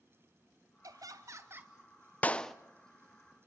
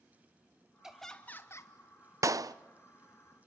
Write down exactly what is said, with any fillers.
(no speech)